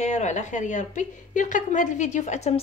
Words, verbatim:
وعلى خير يا ربي. يلقاكم هذا الفيديو في اتم